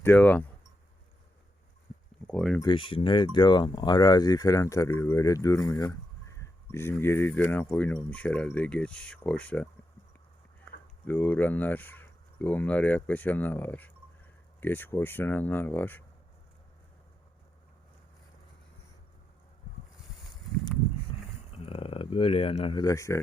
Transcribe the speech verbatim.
Devam. Koyunun peşinde devam. Arazi falan tarıyor. Böyle durmuyor. Bizim geri dönen koyun olmuş herhalde. Geç koçla. Doğuranlar, doğumlara yaklaşanlar var. Geç koçlananlar var. Böyle yani arkadaşlar.